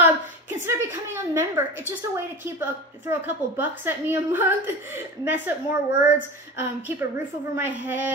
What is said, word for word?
Um, consider becoming a member. It's just a way to keep a, throw a couple bucks at me a month, mess up more words, um, keep a roof over my head.